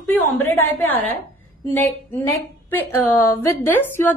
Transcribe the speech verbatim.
भी ombre die पे आ रहा है, नेक नेक पे विद दिस यू आर